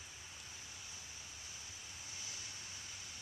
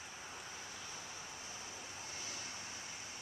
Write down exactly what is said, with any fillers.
(no speech)